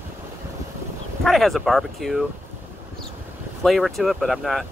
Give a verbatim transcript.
Kind of has a barbecue flavor to it, but I'm not